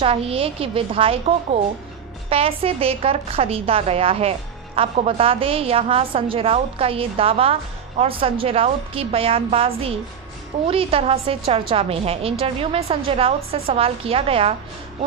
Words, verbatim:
चाहिए कि विधायकों को पैसे देकर खरीदा गया है। आपको बता दें, यहाँ संजय राउत का ये दावा और संजय राउत की बयानबाजी पूरी तरह से चर्चा में है। इंटरव्यू में संजय राउत से सवाल किया गया